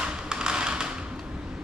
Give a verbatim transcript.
(no speech)